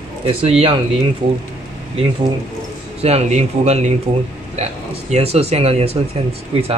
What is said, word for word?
也是一样零幅，零幅，这样零幅跟零幅，颜色线跟颜色线会差。